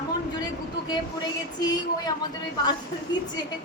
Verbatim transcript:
এমন জোরে গুঁতো খেয়ে পড়ে গেছি ওই আমাদের ওই বাসের নিচে।